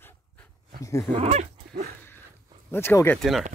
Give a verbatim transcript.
Let's go get dinner.